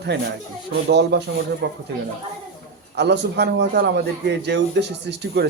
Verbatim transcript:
না আর কি, কোনো দল বা সংগঠনের পক্ষ থেকে না। আল্লাহ সুবহানাহু ওয়া তাআলা আমাদেরকে যে উদ্দেশ্যে সৃষ্টি করে